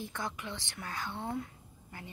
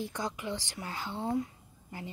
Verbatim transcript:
We got close to my home.